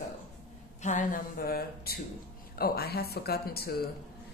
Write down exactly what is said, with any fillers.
So, pile number two. Oh, I have forgotten to